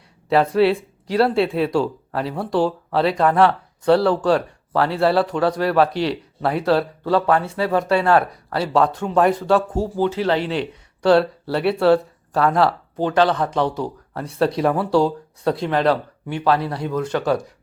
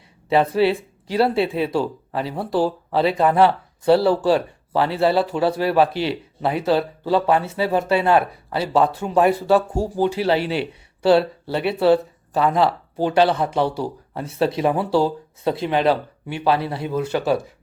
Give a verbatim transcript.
त्याच वेळेस किरण तेथे येतो आणि म्हणतो, अरे कान्हा चल लवकर, पाणी जायला थोडाच वेळ बाकी आहे, नाहीतर तुला पाणीच नाही भरता येणार आणि बाथरूम बाहेर सुद्धा खूप मोठी लाईन आहे. तर लगेचच कान्हा पोटाला हात लावतो आणि सखीला म्हणतो, सखी मॅडम मी पाणी नाही भरू शकत,